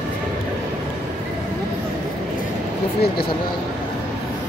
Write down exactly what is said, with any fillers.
Yo fui el que salió ahí.